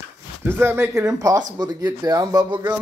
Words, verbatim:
Does that make it impossible to get down, Bubblegum?